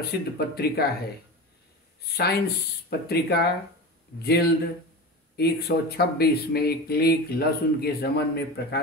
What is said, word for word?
प्रसिद्ध पत्रिका है। साइंस पत्रिका जिल्द एक सौ छब्बीस में एक लेख लहसुन के संबंध में प्रकाशित